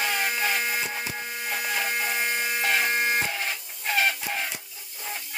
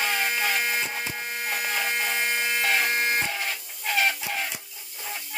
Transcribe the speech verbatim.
(no speech)